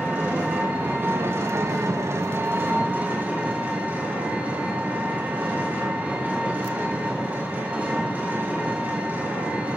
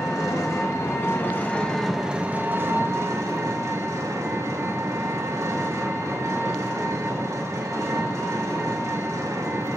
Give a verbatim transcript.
(no speech)